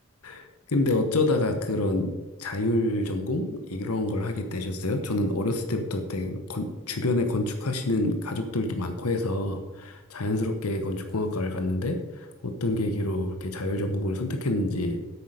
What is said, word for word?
근데 어쩌다가 그런 자율 전공 이런 걸 하게 되셨어요? 저는 어렸을 때부터 되게 건- 주변에 건축하시는 가족들도 많고 해서 자연스럽게 건축공학과를 갔는데 어떤 계기로 이렇게 자율 전공을 선택했는지.